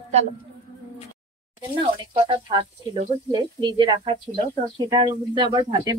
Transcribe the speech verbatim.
চলো। না অনেক কটা ভাত ছিল বুঝলে, ফ্রিজে রাখা ছিল, তো সেটার মধ্যে আবার ভাতে